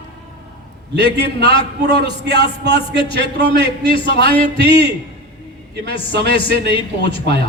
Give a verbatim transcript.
लेकिन नागपुर और उसके आसपास के क्षेत्रों में इतनी सभाएं थी कि मैं समय से नहीं पहुंच पाया।